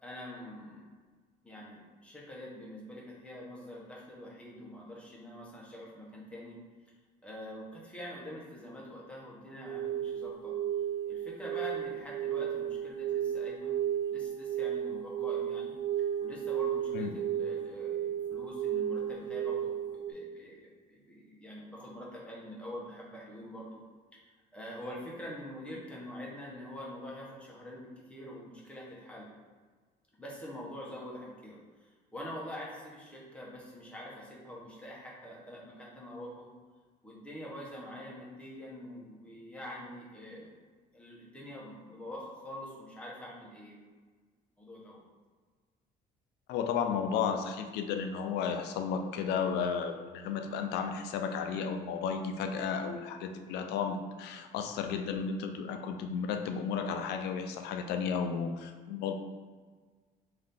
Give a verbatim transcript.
أنا م يعني الشركة ديّة بالنسبة لي كانت هي مصدر الدخل الوحيد وما أقدرش إن أنا مثلًا أشتغل في مكان تاني، آآ وكانت في يعني قدّامي التزامات وقتها والدنيا ما كانتش ضابطة. الفكرة بقى إن لحد دلوقتي المشكلة ديّة لسه قايمة، لسه لسه يعني الموضوع قائم يعني، ولسه برضه مشكلة إمم. ال ال الفلوس إن المرتب بتاعي برضه ب ب ب ب يعني باخد مرتب أقل من الأول بحبة حلوين برضه. آآ هو الفكرة إن المدير كان واعدنا إن هو الموضوع هياخد شهرين بالكتير والمشكلة هتتحل. بس الموضوع زوّد عن كده، وأنا والله عايز أسيب الشركة بس مش عارف أسيبها ومش لاقي حتى آآ مكان تاني أروحه، والدنيا بايظة معايا ماديًا ويعني آآ الدنيا مبوخة خالص ومش عارف أعمل إيه في الموضوع دوّة. هو طبعًا موضوع سخيف جدًا إن هو يحصل لك كده و من غير ما تبقى أنت عامل حسابك عليه، أو الموضوع ييجي فجأة أو الحاجات دي كلّها طبعًا بتأثّر جدًا، وإن أنت بتبقى كنت مرتّب أمورك على حاجة ويحصل حاجة تانية و والموضوع